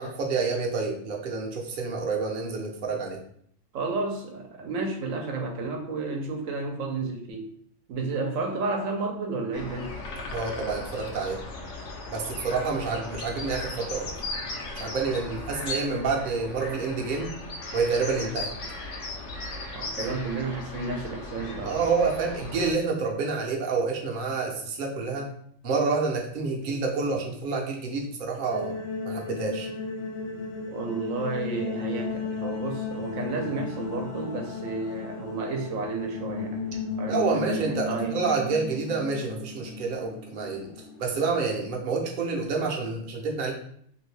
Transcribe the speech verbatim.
فاضي ايام ايه؟ طيب لو كده نشوف سينما قريبة ننزل نتفرج عليه. خلاص ماشي، في الآخر هبقى أكلمك ونشوف كده يوم فاضي ننزل فيه. بت- اتفرجت بقى على أفلام مارفل ولا إيه الدنيا؟ اه طبعا اتفرجت عليه، بس بصراحة مش عاجب مش عاجبني آخر فترة. مش عاجباني لأن حاسس إن هي من بعد مارفل إند جيم وهي تقريبا انتهت. آه، تقريبا كلنا حاسين نفس الإحساس اه بقى. هو فاهم الجيل اللي احنا اتربينا عليه بقى وعشنا معاه السلسلة كلها، مرة واحدة إنك تنهي الجيل ده كله عشان تطلع جيل جديد، بصراحة ما حبيتهاش. والله هي ك... هو بص، هو كان لازم يحصل برضه، بس هما قسيوا علينا شوية يعني. لا هو ماشي، انت هتطلع طيب. على الجيل الجديدة ماشي مفيش مشكلة او ما يعني، بس بقى ما يعني ما تموتش كل اللي قدام عشان عشان تبني عليه.